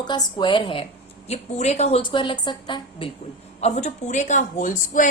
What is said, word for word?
का स्क्वायर है ये पूरे का होल स्क्वायर लग सकता है, बिल्कुल। और वो जो पूरे का होल स्क्वायर